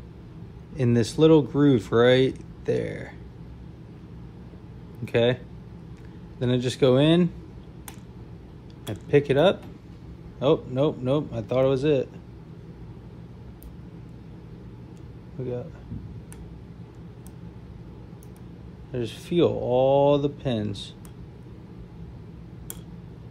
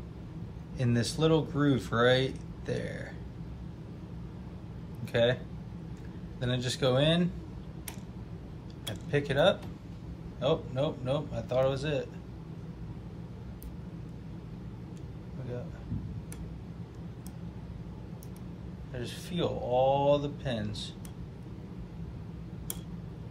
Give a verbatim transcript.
in this little groove right there. Okay, then I just go in and pick it up. Nope, nope, nope, I thought it was it. We got, I just feel all the pins.